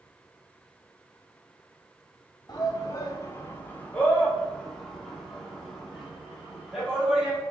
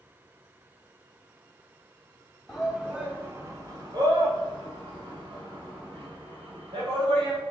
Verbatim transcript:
Oh!